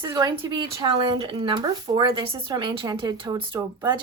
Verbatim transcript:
This is going to be challenge number four. This is from Enchanted Toadstool Budget.